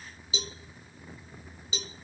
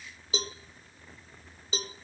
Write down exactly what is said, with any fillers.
(no speech)